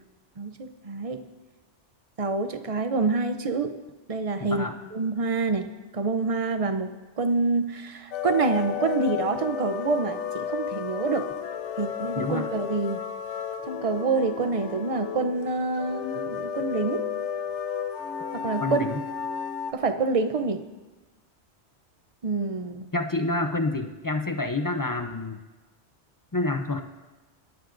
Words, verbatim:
Dấu chữ cái. Dấu chữ cái gồm hai chữ. Đây là hình bông hoa này, có bông hoa và một quân. Quân này là một quân gì đó trong cờ vua mà chị không thể nhớ được. Hình như là quân cờ gì. Trong cờ vua thì quân này giống là quân uh, quân lính. Hoặc là quân, quân lính. Có phải quân lính không nhỉ? Hmm. Theo chị nó là quân gì? Em sẽ gợi ý nó là nó làm chuột.